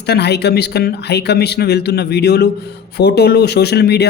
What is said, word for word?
Pakistan high commission high commission వెళ్తున్న వీడియోలు, ఫోటోలు సోషల్ మీడియా